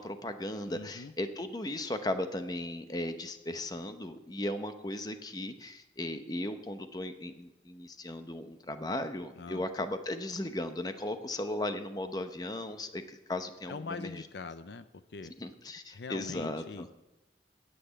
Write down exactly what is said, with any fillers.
propaganda, Uhum. é tudo isso acaba também, eh, dispersando e é uma coisa que, eh, eu quando estou in in iniciando um trabalho, eu Hã. acabo até desligando, né, coloco o celular ali no modo avião, se caso tenha É o alguma mais emergência. indicado, né, porque realmente, Exato.